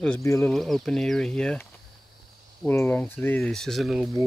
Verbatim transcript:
There's be a little open area here. All along to there, there's just a little water.